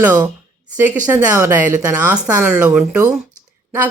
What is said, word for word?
శ్రీకృష్ణదేవరాయలు తన ఆస్థానంలో ఉంటూ